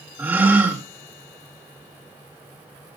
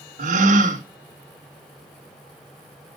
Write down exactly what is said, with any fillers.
(no speech)